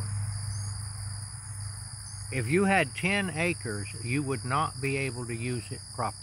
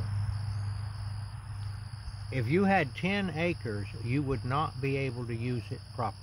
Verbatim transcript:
If you had ten acres, you would not be able to use it properly.